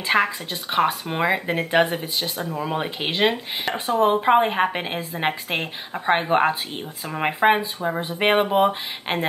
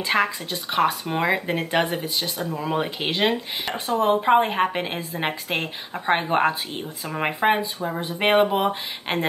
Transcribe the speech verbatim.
tax, it just costs more than it does if it's just a normal occasion. So what will probably happen is the next day I'll probably go out to eat with some of my friends, whoever's available, and then